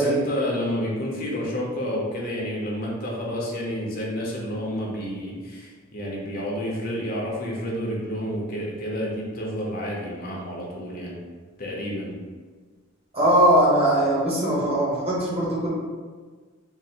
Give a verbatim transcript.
بس انت لما بيكون في رشاقة او كده يعني، لما انت خلاص يعني زي الناس اللي هم بي يعني بيقعدوا يفرد يعرفوا يفردوا رجلهم وكده، دي بتفضل عادي معاهم على طول يعني تقريبا. اه انا يعني بص، ما ما فقدتش برضو